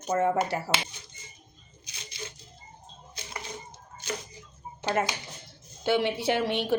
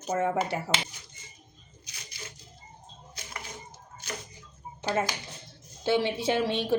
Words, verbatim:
পরে আবার দেখা হবে। তো মেথি শাক মিহি করে